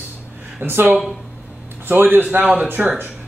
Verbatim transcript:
And so, so it is now in the church.